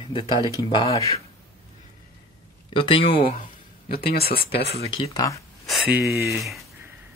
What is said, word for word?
detalhe aqui embaixo. Eu tenho, eu tenho essas peças aqui, tá? Se